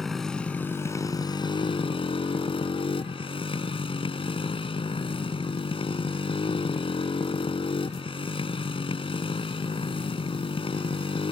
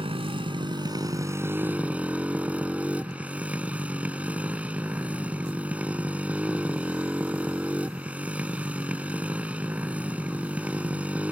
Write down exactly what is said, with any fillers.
(no speech)